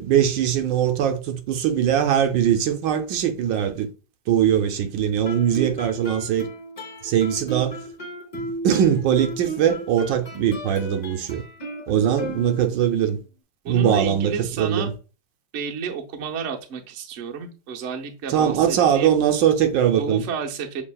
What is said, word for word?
Beş kişinin ortak tutkusu bile her biri için farklı şekillerde doğuyor ve şekilleniyor. Ama müziğe karşı olan sev sevgisi daha kolektif ve ortak bir paydada buluşuyor. O yüzden buna katılabilirim. Bu Bununla bağlamda ilgili katılabilirim. Sana belli okumalar atmak istiyorum. Özellikle Tamam at abi, ondan sonra tekrar bakalım. Doğu felsefesi